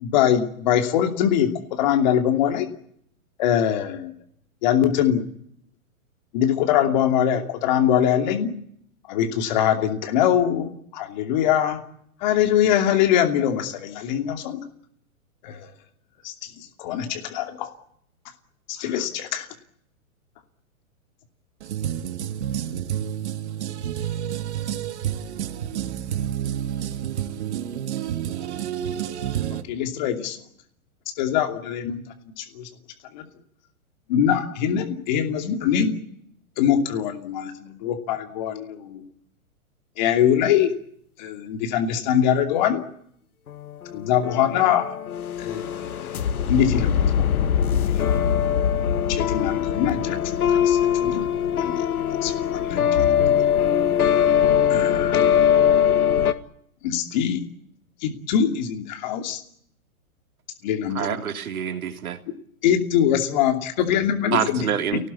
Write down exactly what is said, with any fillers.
by by fault ዝም ብዬ ቁጥር አንድ አልበሟ ላይ ያሉትን እንግዲህ ቁጥር አልበሟ ላይ ቁጥር አንዷ ላይ ያለኝ አቤቱ ስራ ድንቅ ነው ሃሌሉያ ሃሌሉያ ሃሌሉያ የሚለው መሰለኝ አለኛው ሶንግ እስቲ ኮነ ቼክ ላድርገው እስቲ let's check okay let's try this song እስከዛ ወደ ላይ መምጣት እንችሉ ሰዎች ካላችሁ እና ይሄንን ይሄን መዝሙር እኔ እሞክረዋለሁ ማለት ነው ድሮፕ አድርገዋለሁ ኤአይ ላይ እንዴት አንደርስታንድ ያደርገዋል ከዛ በኋላ እንዴት ይለምት ቼክ እናድርግና እጃችሁ ታስታችሁ እስቲ ኢቱ is in the house ሌላ ማለት እንዴት ነው ኢቱ ወስማ ቲክቶክ ላይ ነበር